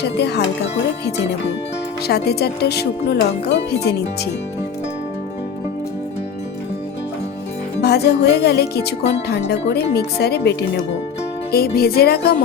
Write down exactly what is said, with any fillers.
সাথে হালকা করে ভেজে নেব। সাথে চারটা শুকনো লঙ্কাও ভেজে নিচ্ছি। ভাজা হয়ে গেলে কিছুক্ষণ ঠান্ডা করে মিক্সারে বেটে নেব। এই ভেজে রাখা